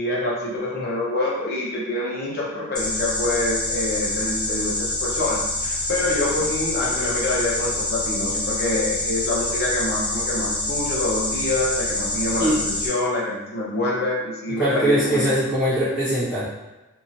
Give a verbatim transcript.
y acá sí que es un género pues, y que tiene muchas preferencias pues, eh, de, de muchas personas. Pero yo pues, al final me quedaría con el pop latino. Siento que es la música que más, como que más escucho todos los días, la que más me llama la ¿Y atención, la que más me envuelve. Y sí, me cuál parece crees que es pues, así como el representante?